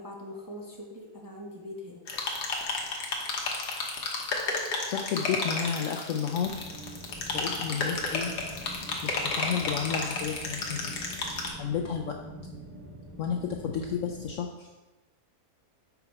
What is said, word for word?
بعد ما اخلص شغلي انا عندي بيت هنا. رحت البيت معايا على اخر النهار، لقيت ان الناس دي مش بتتعامل بالعمله العاديه بتاعتنا، عملتها الوقت، وانا كده فاضل لي بس شهر